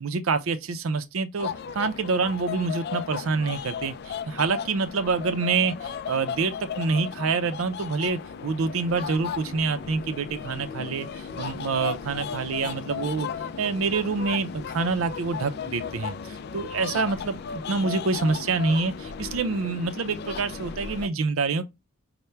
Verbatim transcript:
मुझे काफ़ी अच्छे से समझती हैं, तो काम के दौरान वो भी मुझे उतना परेशान नहीं करते। हालाँकि मतलब अगर मैं अ, देर तक नहीं खाया रहता हूँ, तो भले वो दो तीन बार ज़रूर पूछने आते हैं कि बेटे खाना खा ले, उम, अ, खाना खा लिया मतलब वो अ, मेरे रूम में खाना लाके वो ढक देते हैं। तो ऐसा मतलब उतना मुझे कोई समस्या नहीं है, इसलिए म मतलब एक प्रकार से होता है कि मैं ज़िम्मेदारियों